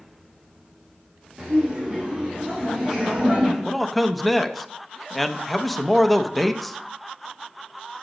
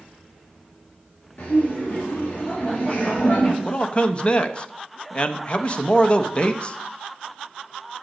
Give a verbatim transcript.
What all comes next? And have we some more of those dates?